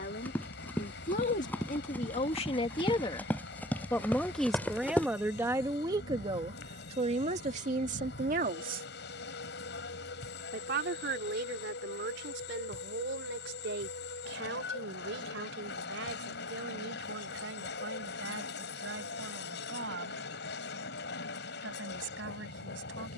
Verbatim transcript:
island and flows into the ocean at the other. But Monkey's grandmother died a week ago, so he must have seen something else. My father heard later that the merchant spent the whole next day counting and recounting the bags and filling each one, trying to find the bag with the dry corn on the cob. Nothing discovered he was talking